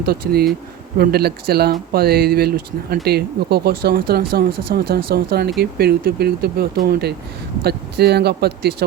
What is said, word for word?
ఎంత వచ్చింది? రెండు లక్షల పదహైదు వేలు వచ్చింది. అంటే ఒక్కొక్క సంవత్సరం సంవత్సరం సంవత్సరం సంవత్సరానికి పెరుగుతూ పెరుగుతూ పోతూ ఉంటుంది. ఖచ్చితంగా ప్రతి